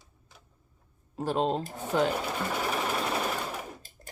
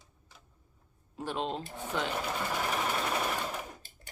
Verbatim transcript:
little foot.